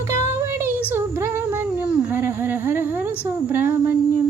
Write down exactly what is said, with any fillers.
కావడి Subrahmanyam హర హర హర హర Subrahmanyam.